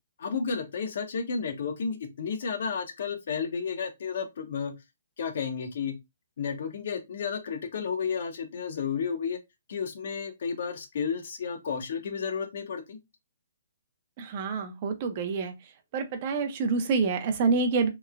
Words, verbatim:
आपको क्या लगता है ये सच है क्या नेटवर्किंग इतनी ज़्यादा आजकल फैल गई है क्या इतनी ज़्यादा प्र अ, क्या कहेंगे कि नेटवर्किंग क्या इतनी ज़्यादा क्रिटिकल हो गई है आज इतनी ज़्यादा ज़रूरी हो गई है कि उसमें कई बार स्किल्स या कौशल की भी ज़रूरत नहीं पड़ती? हाँ, हो तो गई है, पर पता है शुरू से ही है, ऐसा नहीं है कि अब